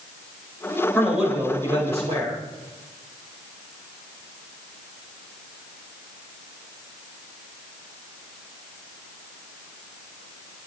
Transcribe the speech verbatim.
Colonel Woodville had begun to swear.